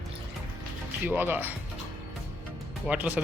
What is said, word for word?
ಇವಾಗ ವಾಟರ್